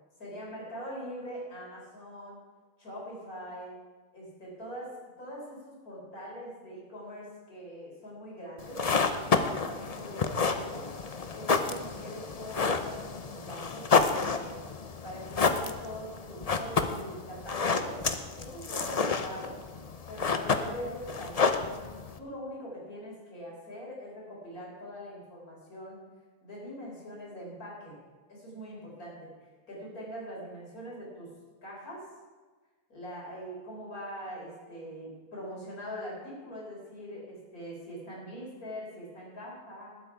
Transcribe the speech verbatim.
Sería Mercado Libre, Amazon, Shopify, este, todas, todos esos portales de e-commerce que son muy grandes. Tú lo único que tienes que hacer es recopilar toda la información de dimensiones de empaque. Eso es muy importante, que tú tengas las dimensiones de tus cajas, la, eh, cómo va este, promocionado el artículo, es decir, este, si está en blister, si está en caja,